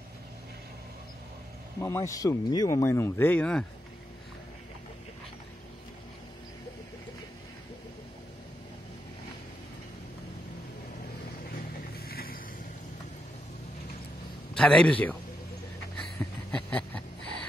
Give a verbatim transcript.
Mamãe sumiu, mamãe não veio, né? Sai daí, bezerro.